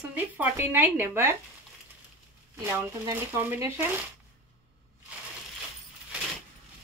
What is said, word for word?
ఉంది forty nine number. ఇలా ఉంటుందండి కాంబినేషన్.